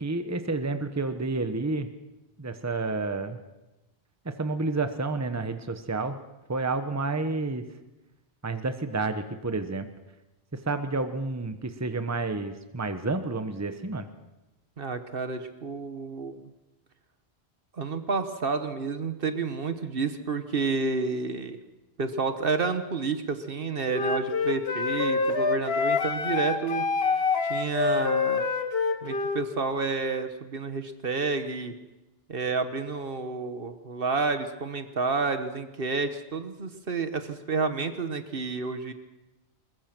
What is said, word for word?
E esse exemplo que eu dei ali, dessa essa mobilização, né, na rede social, foi algo mais, mais da cidade aqui, por exemplo. Você sabe de algum que seja mais, mais amplo, vamos dizer assim, mano? Ah, cara, tipo, ano passado mesmo teve muito disso, porque o pessoal era ano política, assim, né? Negócio de prefeito, governador, então direto tinha meio que o pessoal é, subindo hashtag, é, abrindo lives, comentários, enquetes, todas esse- essas ferramentas, né, que hoje